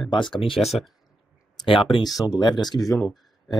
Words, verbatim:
Basicamente essa é a apreensão do Levinas, que viveu no,